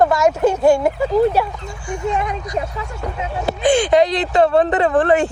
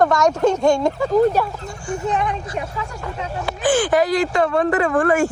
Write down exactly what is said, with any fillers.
by pi না এই তো বন্ধুরা বলো